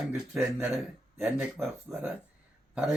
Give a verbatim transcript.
götürenlere, dernek vakıflara para